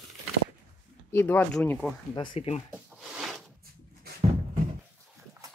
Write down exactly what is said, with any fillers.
И два джунику досыпем.